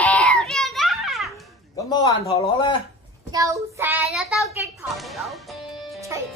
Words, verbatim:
屌你啦！咁冇環陀螺咧？又成日都激糖佬。